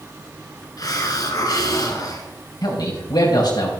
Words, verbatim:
Help me. Where dost thou?